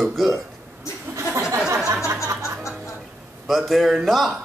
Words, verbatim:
so good. But they're not.